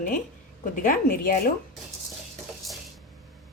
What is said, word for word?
కొద్దిగా మిరియాలు,